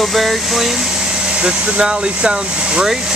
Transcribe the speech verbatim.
Very clean. This Denali sounds great.